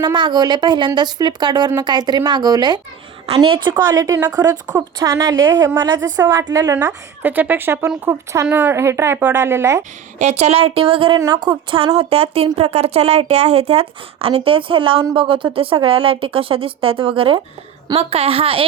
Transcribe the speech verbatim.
मागवले, पहिल्यांदाच फ्लिपकार्टवरनं काहीतरी मागवलंय आणि याची क्वालिटी ना खरंच खूप छान आली आहे. हे मला जसं वाटलेलं ना त्याच्यापेक्षा पण खूप छान हे ट्रायपॉड आलेलं आहे. याच्या लाईटी वगैरे ना खूप छान होत्या. तीन प्रकारच्या लाईटी आहेत ह्यात आणि तेच हे लावून बघत होते सगळ्या लाईटी कशा दिसत आहेत वगैरे. मग काय, हा एक